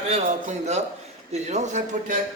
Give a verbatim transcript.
opening up. Did you notice I put that